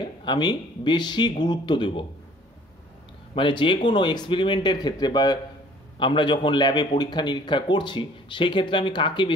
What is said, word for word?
আমি বেশি গুরুত্ব দেব। মানে যে কোনো এক্সপেরিমেন্টের ক্ষেত্রে বা আমরা যখন ল্যাবে পরীক্ষা নিরীক্ষা করছি সেই ক্ষেত্রে আমি কাকে